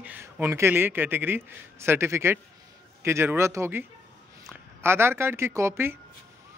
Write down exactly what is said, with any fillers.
उनके लिए category certificate की ज़रूरत होगी। आधार कार्ड की कॉपी